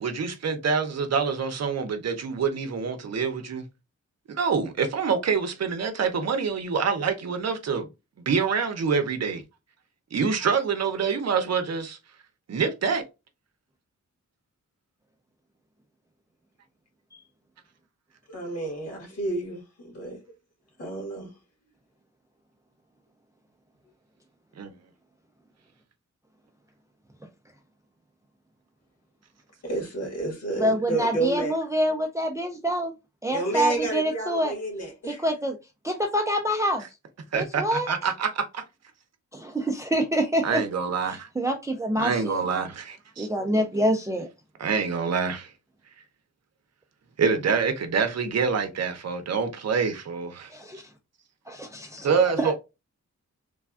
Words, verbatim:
Would you spend thousands of dollars on someone, but that you wouldn't even want to live with you? No. If I'm okay with spending that type of money on you, I like you enough to be around you every day. You struggling over there, you might as well just nip that. I mean, I feel you, but I don't know. Mm. It's a, it's a. But when I did move in with that bitch though, and started to get into it, he quick to get the fuck out my house. Bitch, what? I ain't gonna lie. I'm keeping my I ain't shit. gonna lie. You gonna nip your shit. I ain't gonna lie. It it could definitely get like that, folks. Don't play, folks. Good, folks.